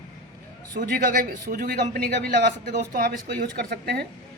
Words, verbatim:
सूजी का सूजी की कंपनी का भी लगा सकते हैं दोस्तों, आप इसको यूज कर सकते हैं।